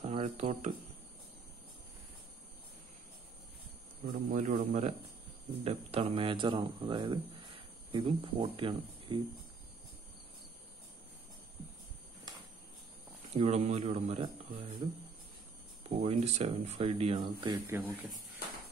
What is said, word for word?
താഴത്തോട്ട് ഇവിടെ മുതൽ ഇവിടം വരെ ഡെപ്താണ്, മേജറാണ്. അതായത് ഇതും ഫോർട്ടിയാണ്. ഈ ഇവിടം മുതൽ ഇവിടം വരെ, അതായത് പോയിന്റ് സെവൻ ഫൈവ് ഡി ആണ്, അത് തേർട്ടി ആണ്. ഓക്കെ,